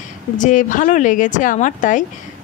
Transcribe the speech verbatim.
যে ভালো লেগেছে আমার, তাই